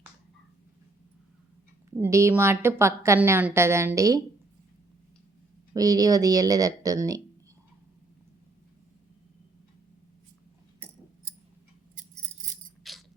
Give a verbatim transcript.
డీమార్ట్ పక్కనే ఉంటుందండి. వీడియో తీయలేదట్టుంది.